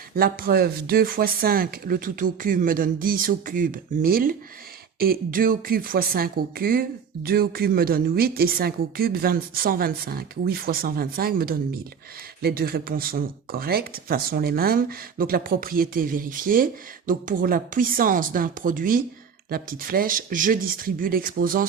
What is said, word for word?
La preuve, deux fois cinq, le tout au cube me donne dix au cube, mille. Et deux au cube fois cinq au cube, deux au cube me donne huit et cinq au cube, cent vingt-cinq. huit fois cent vingt-cinq me donne mille. Les deux réponses sont correctes, enfin sont les mêmes, donc la propriété est vérifiée. Donc pour la puissance d'un produit, la petite flèche, je distribue l'exposant